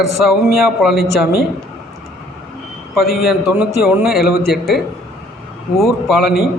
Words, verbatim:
சௌமியா பழனிசாமி, பதிவு எண் தொண்ணூற்றி ஒன்று எழுபத்தி எட்டு, ஊர் பழனி,